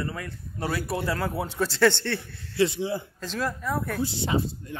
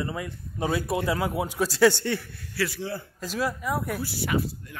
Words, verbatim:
Normalt, når du ikke går Danmark rundt, skulle jeg til at sige. Helsingør. Helsingør? Ja, okay. Kussesaft.